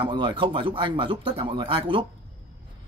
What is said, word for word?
mọi người, không phải giúp anh mà giúp tất cả mọi người, ai cũng giúp.